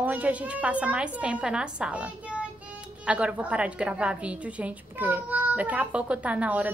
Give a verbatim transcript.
Onde a gente passa mais tempo é na sala. Agora eu vou parar de gravar vídeo, gente, porque daqui a pouco tá na hora